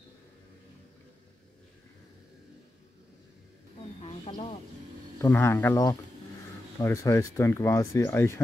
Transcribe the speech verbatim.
ต้นหางกระรอกต้นหางกระรอกऔर इस तरह quasi